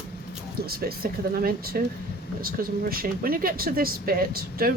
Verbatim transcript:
It's a bit thicker than I meant to. It's because I'm rushing. When you get to this bit, don't